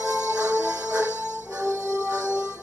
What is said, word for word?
(no speech)